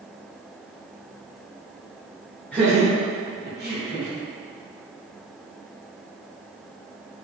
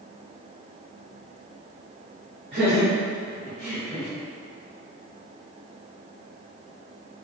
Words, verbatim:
(no speech)